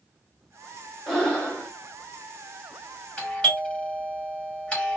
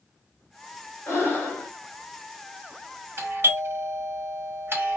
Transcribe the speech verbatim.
(no speech)